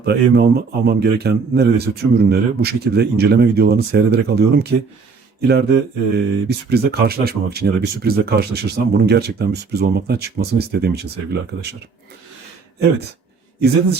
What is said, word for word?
Evime alma, almam gereken neredeyse tüm ürünleri bu şekilde inceleme videolarını seyrederek alıyorum ki ileride e, bir sürprizle karşılaşmamak için ya da bir sürprizle karşılaşırsam bunun gerçekten bir sürpriz olmaktan çıkmasını istediğim için sevgili arkadaşlar. Evet, izlediğiniz için